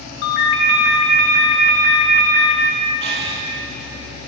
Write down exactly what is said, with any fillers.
(no speech)